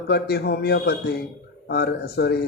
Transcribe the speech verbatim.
करती होम्योपैथी और सॉरी